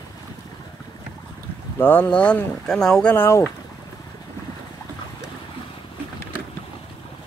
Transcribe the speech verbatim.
Lên lên, cá nâu cá nâu.